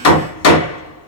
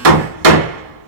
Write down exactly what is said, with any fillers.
(no speech)